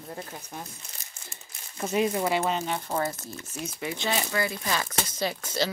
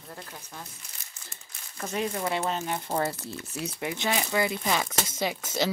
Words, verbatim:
Rid of Christmas. Because these are what I went in there for, is these. These big giant Birdie packs of six. And